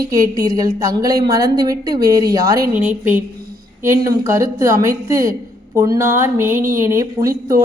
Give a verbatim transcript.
கேட்டீர்கள், தங்களை மறந்துவிட்டு வேறு யாரை நினைப்பேன் என்னும் கருத்து அமைத்து பொன்னார் மேனியனே புலித்தோ